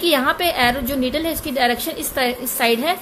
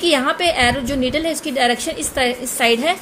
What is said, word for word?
कि यहाँ पे एरो जो नीडल है इसकी डायरेक्शन इस, इस साइड है